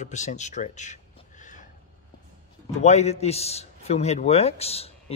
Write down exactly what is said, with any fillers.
one hundred percent stretch. The way that this film head works